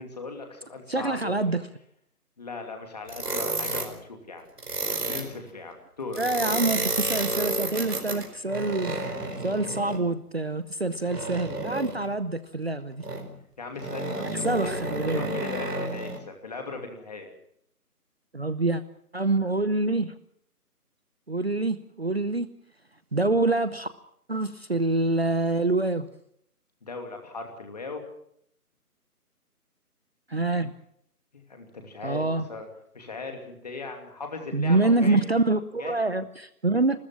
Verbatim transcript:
بس اقول لك سؤال شكلك صعب على قدك. لا لا مش على قد ولا حاجه بقى، شوف يعني انصف يا عم دور. لا يا عم انت بتسأل سؤال، هتقول لي اسألك سؤال سؤال صعب وت... وتسأل سؤال سهل؟ لا انت على قدك في اللعبة دي. يا عم استنى هكسبك خلي نشوف بالك. مين الاخر اللي هيكسب بالعبره بالنهايه. طب يا عم قول لي قول لي قول لي دولة بحرف ال- الواو. دوله بحرف الواو. ها إيه، انت مش عارف اه، بصراحة. مش عارف انت ايه يعني حافظ بما اللعبه انك وجاي مهتم جاي بالكورة، بما انك